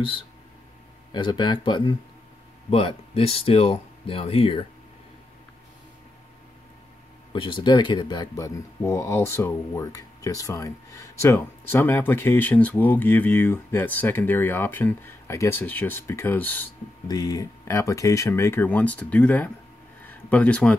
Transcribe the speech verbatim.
as a back button, but this still down here, which is the dedicated back button, will also work just fine. So some applications will give you that secondary option. I guess it's just because the application maker wants to do that, but I just wanted